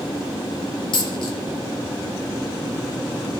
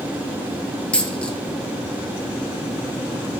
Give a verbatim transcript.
(no speech)